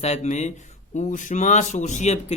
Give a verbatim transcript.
शायद में ऊष्मा शोषीय